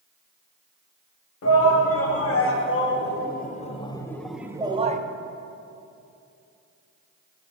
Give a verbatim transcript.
The light.